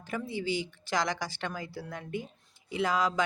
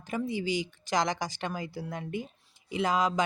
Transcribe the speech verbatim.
మాత్రం ఇవి చాలా కష్టమవుతుందండి. ఇలా